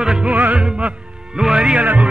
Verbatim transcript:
de su alma no haría la